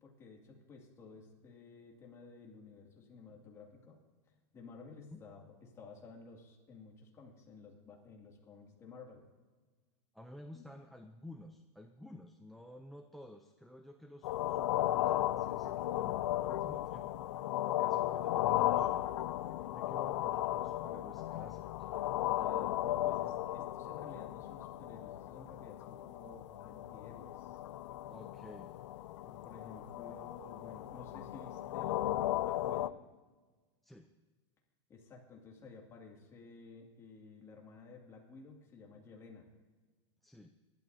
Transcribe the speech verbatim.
porque de hecho pues todo este tema del universo cinematográfico de Marvel está, está basado en, los, en muchos cómics, en los, en los cómics de Marvel. A mí me gustan algunos, algunos, no, no todos. Creo yo que los... Exacto, entonces ahí aparece eh, la hermana de Black Widow que se llama Yelena. Sí.